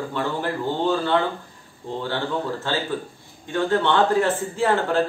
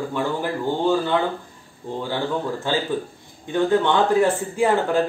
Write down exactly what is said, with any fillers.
அனுபவங்கள் ஒவ்வொரு நாளும் ஒவ்வொரு அனுபவம் ஒரு தலைப்பு. இது வந்து மகாபிரிவா சித்தியான பிறகு